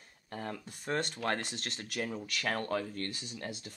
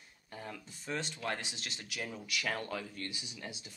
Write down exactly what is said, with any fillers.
Um, the first way, this is just a general channel overview. This isn't as defined